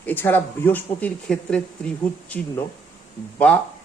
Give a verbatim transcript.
এছাড়া বৃহস্পতির ক্ষেত্রে ত্রিভুজ চিহ্ন বা